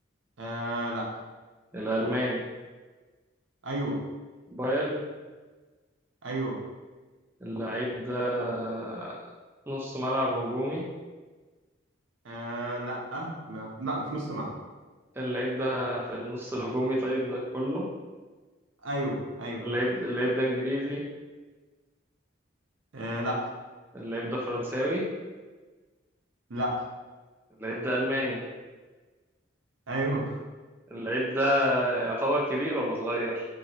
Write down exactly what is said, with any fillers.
آه لا. الألماني. ايوه. بايرن. ايوه. اللعيب ده نص ملعب هجومي. آه لا لا لا، في نص الملعب. اللعيب ده في النص الهجومي طيب ده كله. ايوه ايوه. اللعيب اللعيب ده إنجليزي. آه لا. اللعيب ده فرنساوي. لا. اللعيب ده ألماني. ايوه. اللعيب ده يعتبر كبير ولا صغير؟